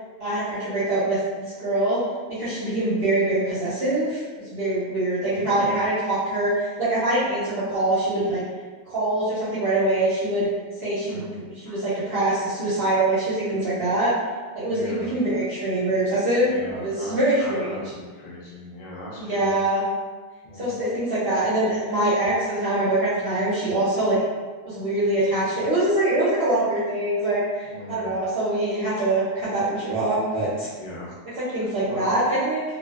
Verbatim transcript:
I had to actually break up with this girl because she became very, very possessive. It's very weird. Like if I if I didn't talk to her, like if I didn't answer her call, she would like calls or something right away. She would say she she was like depressed and suicidal. Like she would say things like that. Like it was it became very extreme, very obsessive. It was very strange. Yeah. So s things like that. And then my ex at the time, my boyfriend at the time, she also like was weirdly attached to it was just like it was like a lot of weird things. Like I don't know. So we had to cut that friendship off. But it's like things like that, I think.